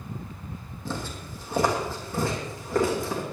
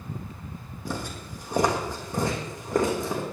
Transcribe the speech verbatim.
(no speech)